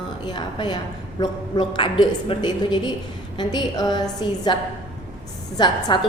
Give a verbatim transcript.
ya apa ya blok blokade seperti itu. Jadi nanti uh, si zat zat satu